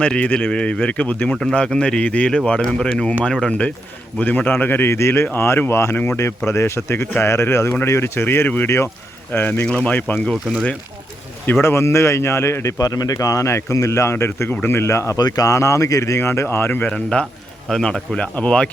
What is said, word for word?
രീതിയിൽ ഇവർക്ക് ബുദ്ധിമുട്ടുണ്ടാക്കുന്ന രീതിയിൽ വാർഡ് മെമ്പർ നൂമാൻ ഇവിടെ ഉണ്ട്. ബുദ്ധിമുട്ടുണ്ടാക്കുന്ന രീതിയിൽ ആരും വാഹനം കൊണ്ട് ഈ പ്രദേശത്തേക്ക് കയറരുത്. അതുകൊണ്ടാണ് ഈ ഒരു ചെറിയൊരു വീഡിയോ നിങ്ങളുമായി പങ്കുവെക്കുന്നത്. ഇവിടെ വന്നു കഴിഞ്ഞാൽ ഡിപ്പാർട്ട്മെൻറ്റ് കാണാൻ അയക്കുന്നില്ല, അങ്ങോട്ട് അടുത്തേക്ക് വിടുന്നില്ല. അപ്പോൾ അത് കാണാമെന്ന് കരുതിയങ്ങാണ്ട് ആരും വരണ്ട, അത് നടക്കില്ല. അപ്പോൾ ബാക്കി